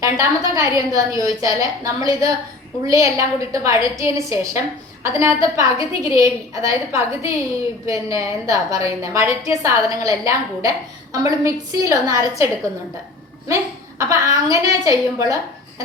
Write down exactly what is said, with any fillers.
രണ്ടാമത്തെ കാര്യം എന്താണെന്ന് ചോദിച്ചാൽ നമ്മളിത് ഉള്ളിയെല്ലാം കൂടി ഇട്ട് വഴറ്റിയതിന് ശേഷം അതിനകത്ത് പകുതി ഗ്രേവി, അതായത് പകുതി പിന്നെ എന്താ പറയുന്നത് വഴറ്റിയ സാധനങ്ങളെല്ലാം കൂടെ നമ്മൾ മിക്സിയിലൊന്ന് അരച്ചെടുക്കുന്നുണ്ട്. അപ്പം അങ്ങനെ ചെയ്യുമ്പോൾ